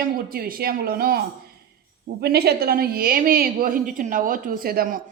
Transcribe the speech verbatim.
గుర్చి విషయములను ఉపనిషత్తులను ఏమి ఘోషించుచున్నావో చూసేదము.